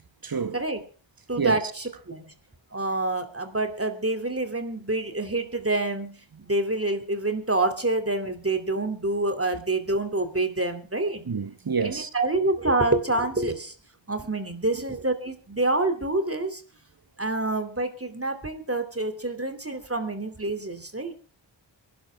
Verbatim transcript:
True. correct, to that Yes. challenge. Uh, but uh, they will even be, hit them. They will e- even torture them if they don't do. Uh, they don't obey them. Right? Mm. And Yes. there is a cha- chances of many. This is the reason they all do this uh, by kidnapping the ch- children in- from many places. Right?